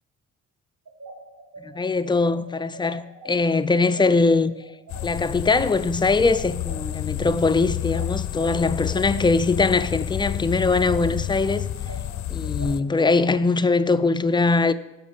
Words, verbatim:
Bueno, acá hay de todo para hacer. Eh, tenés el, la capital, Buenos Aires, es como la metrópolis, digamos. Todas las personas que visitan Argentina primero van a Buenos Aires y porque hay, hay mucho evento cultural,